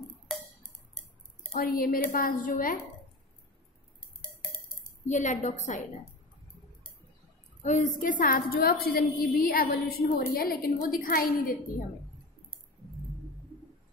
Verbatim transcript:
और ये मेरे पास जो है ये लेड ऑक्साइड है, और इसके साथ जो है ऑक्सीजन की भी एवोल्यूशन हो रही है, लेकिन वो दिखाई नहीं देती हमें।